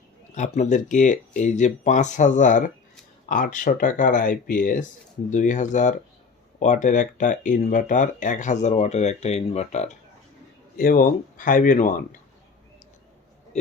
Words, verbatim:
আপনাদেরকে এই যে পাঁচ হাজার আটশো টাকার আইপিএস, দুই হাজার ওয়াটের একটা ইনভার্টার, এক হাজার ওয়াটের একটা ইনভার্টার এবং ফাইভ ইন ওয়ান